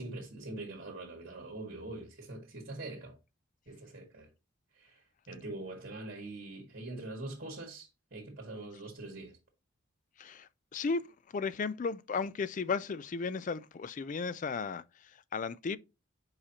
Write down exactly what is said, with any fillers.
Siempre, siempre hay que pasar por la capital, obvio, obvio, si está, si está cerca, si está cerca. El antiguo Guatemala, ahí, ahí entre las dos cosas hay que pasar unos dos, tres días. Sí, por ejemplo, aunque si vas, si vienes al, si vienes a, al Antip,